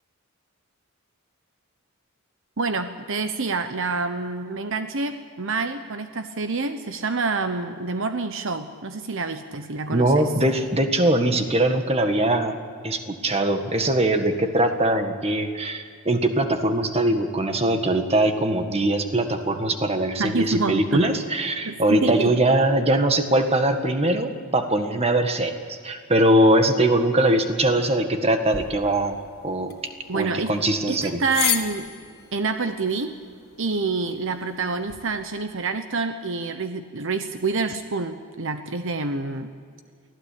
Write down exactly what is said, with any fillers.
Bueno, te decía, la, mm, me enganché mal con esta serie, se llama mm, The Morning Show, no sé si la viste, si la No, de, conoces. de hecho, ni siquiera nunca la había escuchado. ¿Esa de, de qué trata? ¿En qué, en qué plataforma está? Digo, con eso de que ahorita hay como diez plataformas para ver Hay series un y películas. montón. Ahorita yo Sí. ya, ya no sé cuál pagar primero para ponerme a ver series. Pero esa te digo, nunca la había escuchado. ¿Esa de qué trata? ¿De qué va? ¿O, o en Bueno, qué es- consiste esa esta serie? está en, en Apple T V y la protagonizan Jennifer Aniston y Reese Reese Witherspoon, la actriz de, mm,